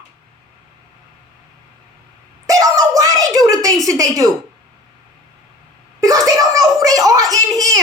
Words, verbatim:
They don't know why they do the things that they do. Because they don't know who they are in Him.